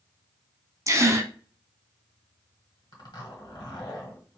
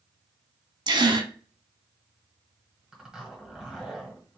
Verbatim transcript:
(no speech)